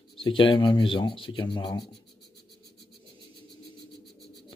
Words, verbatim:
C'est quand même amusant, c'est quand même marrant.